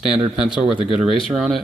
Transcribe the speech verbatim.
Standard pencil with a good eraser on it.